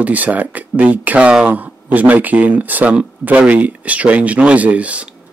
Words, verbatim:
cul-de-sac, the car was making some very strange noises.